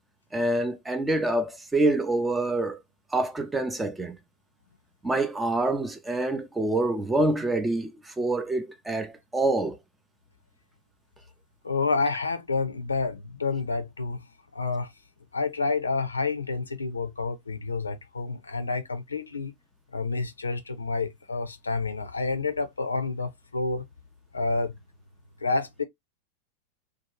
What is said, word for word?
and ended up failed over after ten seconds. My arms and core weren't ready for it at all. Oh, I have done that done that too. Uh, I tried a high intensity workout videos at home and I completely uh, misjudged my uh, stamina. I ended up on the floor uh, grasping